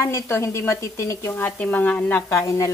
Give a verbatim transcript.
Nito, hindi matitinik yung ating mga anak, kain na lang.